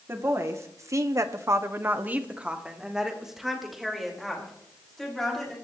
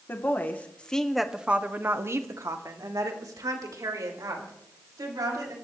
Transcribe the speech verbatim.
The boys, seeing that the father would not leave the coffin and that it was time to carry it out, stood round it